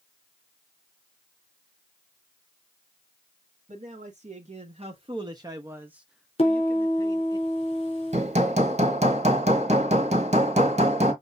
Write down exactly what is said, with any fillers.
But now I see again how foolish I was. For you can attain